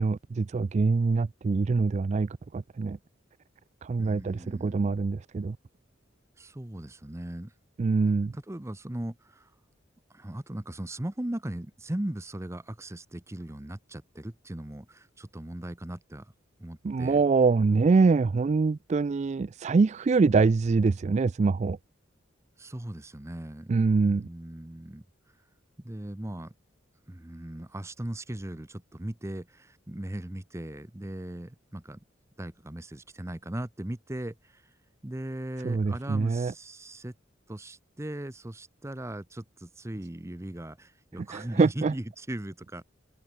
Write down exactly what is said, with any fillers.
の実は原因になっているのではないかとかってね、考うーえたりすることん。もあるんですけど。そうですよね。うーん。例えばその、ああとなんかそのスマホの中に全部それがアクセスできるようになっちゃってるっていうのも、ちょっと問題かなっては思って。もうね、ほんとに財布より大事ですよね、スマホ。そうですよね。うーうーん。ん。で、まあ、うーん、明日のスケジュールちょっと見て、メール見て、で、なんか誰かがメッセージ来てないかなって見て、で、そうですアラームね。セットして、そしたらちょっとつい指が横に YouTube とか